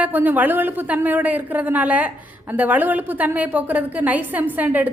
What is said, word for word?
கொஞ்சம் வலுவழுப்பு தன்மையோடு இருக்கிறதுனால அந்த வலுவழுப்பு தன்மையை போக்குறதுக்கு நைஸ் எம் சாண்ட் எடுத்து